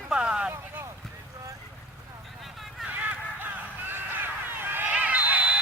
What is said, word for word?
Pan.